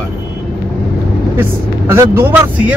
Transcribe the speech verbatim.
इस अच्छा दो बार सीएम